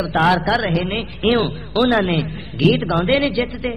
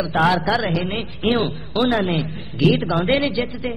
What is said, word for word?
अवतार कर रहे ने इउं उन्हां ने गीत गाउंदे ने जित ते